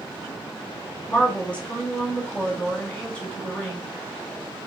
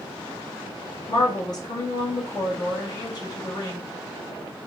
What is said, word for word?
Marble was coming along the corridor and answered to the ring.